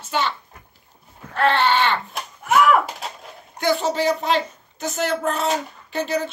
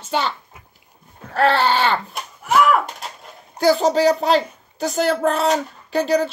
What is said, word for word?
Stop! Ah! Oh! This will be a fight to see if Ron can get a